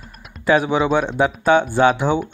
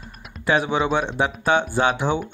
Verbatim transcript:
त्याचबरोबर दत्ता जाधव